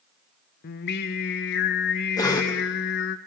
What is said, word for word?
Meow.